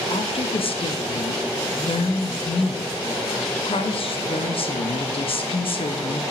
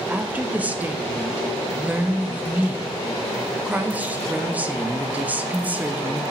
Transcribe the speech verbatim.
After this statement, learning from Christ drives in the disconcerting